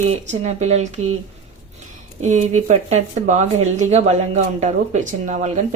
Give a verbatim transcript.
చిన్నపిల్లలకి ఇది పెట్టేస్తే బాగా హెల్దీగా బలంగా ఉంటారు చిన్న వాళ్ళు.